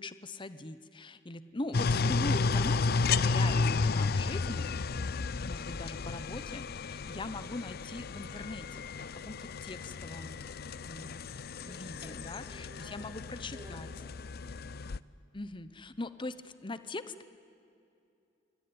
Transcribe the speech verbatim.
лучше посадить, или, ну, вот любую информацию, которая реально в жизни, может быть, даже по работе, я могу найти в интернете, в каком-то текстовом м, виде, да, то есть я могу прочитать. Мгм. Ну, то есть в- на текст